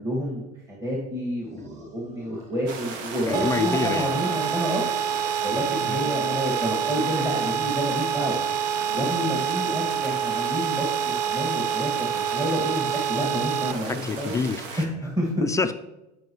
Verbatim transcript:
لهم خالاتي وأمي وأخواتي وولادي هم كل حاجة يديروا. حواليهم وأنا أهو، ولكن هي أنا جربتها كده لأ أنا عندي ده ما فيش دعوة، لازم لو في أكل إحنا عاملين بس فراخ وفراخ وشوية كل الأكل لأ ما لوش معنى أكل يعني. كبير.